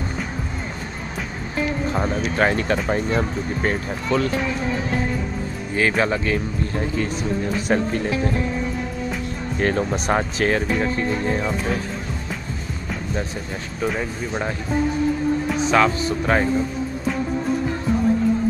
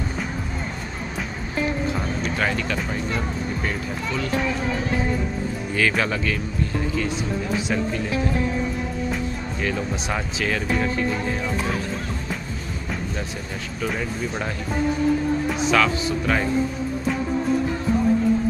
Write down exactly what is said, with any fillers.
खाना भी ट्राई नहीं कर पाएंगे हम क्योंकि पेट है फुल। ये वाला गेम भी है कि इसमें सेल्फी लेते हैं। ये लोग मसाज चेयर भी रखी गई है यहाँ पे। अंदर से रेस्टोरेंट भी बड़ा ही साफ सुथरा एकदम।